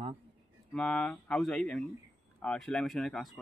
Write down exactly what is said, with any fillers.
মা house wife, এমনি, আর সেলাই মেশিনের কাজ করে।